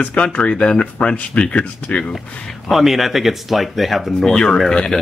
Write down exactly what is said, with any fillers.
this country than French speakers do. Well, I mean, I think it's like they have the North European American